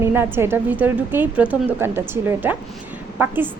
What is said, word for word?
না, আচ্ছা এটা ভিতরে ঢুকেই প্রথম দোকানটা ছিল, এটা পাকিস্তান